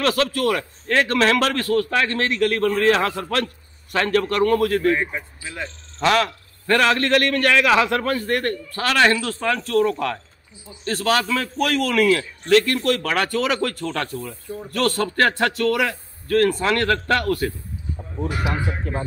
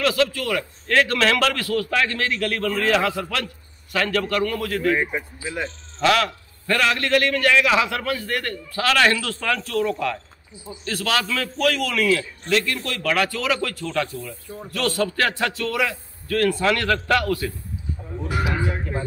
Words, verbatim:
सब चोर है। एक मेंबर भी सोचता है कि मेरी गली बन रही है, हाँ सरपंच साइन जब करूंगा मुझे दे दे, हाँ फिर अगली गली में जाएगा, हाँ सरपंच दे दे। सारा हिंदुस्तान चोरों का है, इस बात में कोई वो नहीं है। लेकिन कोई बड़ा चोर है, कोई छोटा चोर है, जो सबसे अच्छा चोर है, जो इंसानियत रखता है उसे दे। और